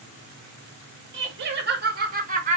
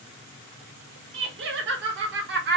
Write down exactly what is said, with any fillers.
(no speech)